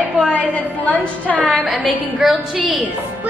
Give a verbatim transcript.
Hey boys, it's lunchtime. I'm making grilled cheese.